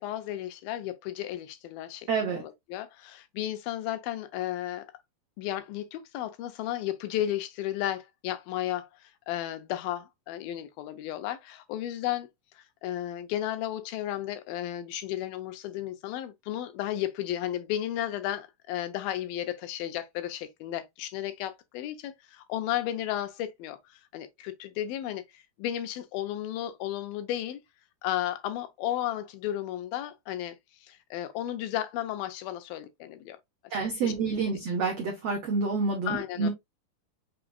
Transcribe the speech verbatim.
Bazı eleştiriler yapıcı eleştiriler şeklinde Evet. olabiliyor. Bir insan zaten, eee, bir art niyeti yoksa altında sana yapıcı eleştiriler yapmaya, eee, daha, eee, yönelik olabiliyorlar. O yüzden, eee, genelde o çevremde, eee, düşüncelerini umursadığım insanlar bunu daha yapıcı, hani, beni nereden, eee, daha iyi bir yere taşıyacakları şeklinde düşünerek yaptıkları için onlar beni rahatsız etmiyor. Hani, kötü dediğim, hani, benim için olumlu olumlu değil, aaa, ama o anki durumumda, hani, eee, onu düzeltmem amaçlı bana söylediklerini biliyorum. Yani, Mesela senin iyiliğin için belki de farkında Aynen öyle. olmadığın